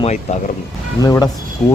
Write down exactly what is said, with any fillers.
മായി തകർന്നു. ഇന്നിവിടെ സ്കൂൾ